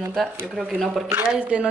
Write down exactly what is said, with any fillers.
¿Nota? Yo creo que no, porque ya es de noche.